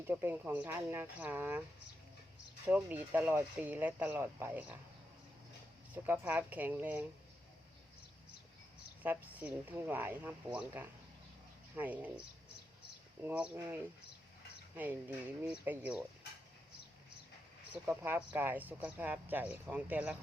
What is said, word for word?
จะเป็นของท่านนะคะโชคดีตลอดปีและตลอดไปค่ะสุขภาพแข็งแรงทรัพย์สินทั้งหลายทั้งปวงค่ะให้งอกเงยให้ดีมีประโยชน์สุขภาพกายสุขภาพใจของแต่ละ